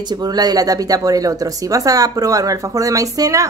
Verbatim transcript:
leche por un lado y la tapita por el otro. Si vas a probar un alfajor de maicena,